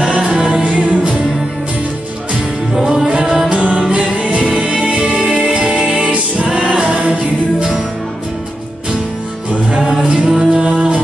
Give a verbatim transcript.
Lord, I'm amazed by you. Well, how you love